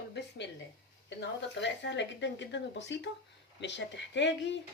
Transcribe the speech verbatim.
بسم الله. النهارده الطريقه سهله جدا جدا وبسيطه، مش هتحتاجي